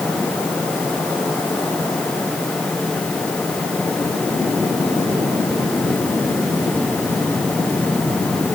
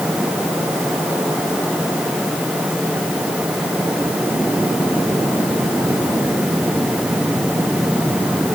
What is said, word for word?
(no speech)